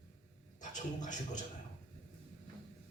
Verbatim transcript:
다 천국 가실 거잖아요.